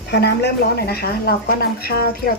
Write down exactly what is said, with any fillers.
พอน้ำเริ่มร้อนหน่อยนะคะเราก็นำข้าวที่เรา